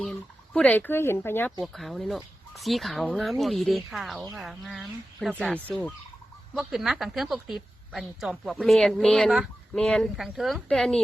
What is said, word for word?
ผู้ใดเคยเห็นพญาปวกขาวเนี่ยเนาะสีขาวงามนี่ดีเด้ขาวค่ะงามเพิ่นใส่สูบว่าขึ้นมาขังเทิงปกติอันจอมปลวกเมนเมนเมนขังเทิงแต่อันนี้